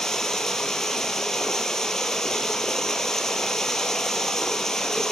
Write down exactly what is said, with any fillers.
(no speech)